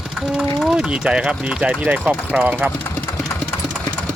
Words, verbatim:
โอ้ดีใจครับดีใจที่ได้ครอบครองครับ